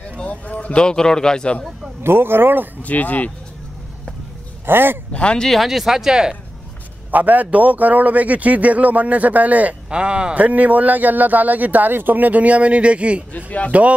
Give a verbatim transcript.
दो करोड़ भाई साहब। दो करोड़? जी जी है। हाँ जी हाँ जी सच है। अबे दो करोड़ रुपए की चीज देख लो मरने से पहले। हाँ। फिर नहीं बोलना कि अल्लाह ताला की तारीफ तुमने दुनिया में नहीं देखी। दो